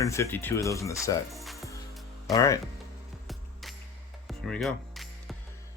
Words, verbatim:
fifty-two of those in the set. All right, here we go.